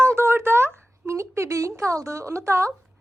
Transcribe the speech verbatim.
kaldı orada. Minik bebeğin kaldı. Onu da al.